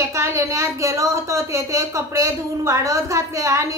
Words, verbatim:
एका लेण्यात गेलो होतो. तेथे कपडे धुवून वाळत घातले आणि